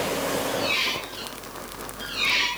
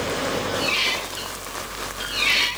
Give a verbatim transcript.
(no speech)